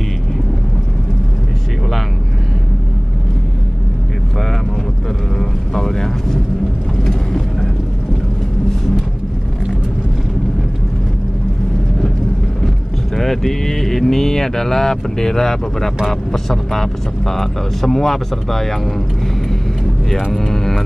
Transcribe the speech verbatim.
isi ulang. Kita mau muter tolnya. Jadi ini adalah bendera beberapa peserta-peserta atau semua peserta yang yang